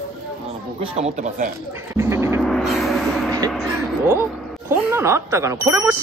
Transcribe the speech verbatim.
あ僕しか持ってません。お？こんなのあったかな。これも